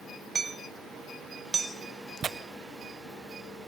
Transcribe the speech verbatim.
(no speech)